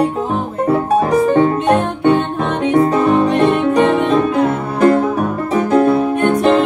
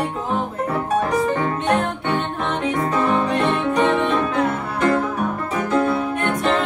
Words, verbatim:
(no speech)